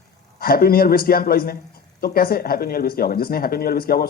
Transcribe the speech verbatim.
Happy new year wish किया employees ने, तो कैसे हैप्पी न्यू ईयर विश किया होगा? जिसने हैप्पी न्यू ईयर विश किया होगा